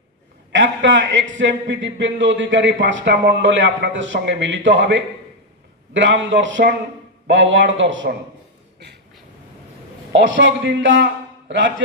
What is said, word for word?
একটা x MP Dibyendu অধিকারী পাঁচটা মণ্ডলে আপনাদের সঙ্গে মিলিত হবে, গ্রাম দর্শন বা ওয়ার্ড দর্শন। অশোক দিন্দা রাজ্য